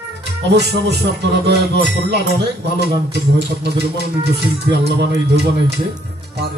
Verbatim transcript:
অবশ্য অবশ্য আপনারা দয়া দোয়া করলে আর অনেক ভালো গান করবো, হয়তো আপনাদের মনোনীত শিল্পী আল্লাহ বানাই বানাইতে